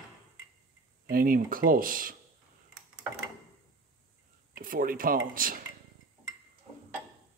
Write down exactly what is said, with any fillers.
Ain't even close to forty pounds.